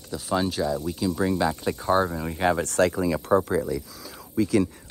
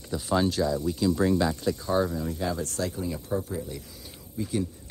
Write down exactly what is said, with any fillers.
the fungi. We can bring back the carbon. We have it cycling appropriately. We can